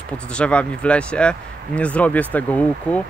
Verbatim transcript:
pod drzewami w lesie i nie zrobię z tego łuku,